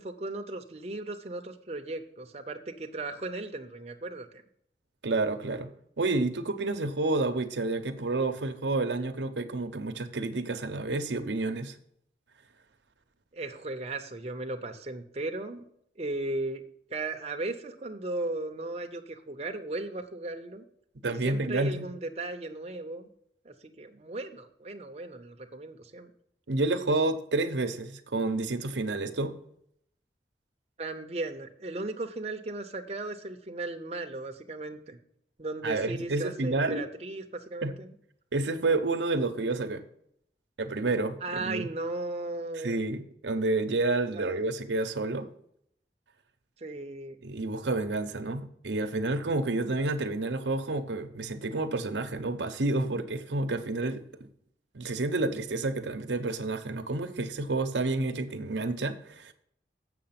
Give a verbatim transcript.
enfocó en otros libros, en otros proyectos, aparte que trabajó en Elden Ring, acuérdate. Claro, claro. Oye, ¿y tú qué opinas del juego de The Witcher? Ya que por algo fue el juego del año, creo que hay como que muchas críticas a la vez y opiniones. Es juegazo, yo me lo pasé entero. Eh, ca- a veces cuando no hay yo que jugar, vuelvo a jugarlo y También te siempre hay engancha. algún detalle nuevo. Así que bueno, bueno, bueno, lo recomiendo siempre. Yo le he jugado tres veces con distintos finales, ¿tú? También, el único final que no he sacado es el final malo, básicamente, A donde ver, Ciri se ese hace final, emperatriz, básicamente. ese fue uno de los que yo saqué. El primero, Ay, el- no. sí, donde Geralt de arriba se Ah, queda solo sí. y busca venganza, ¿no? Y al final como que yo también al terminar el juego como que me sentí como el personaje, ¿no? Pasivo, porque es como que al final se siente la tristeza que transmite el personaje, ¿no? ¿Cómo es que ese juego está bien hecho y te engancha?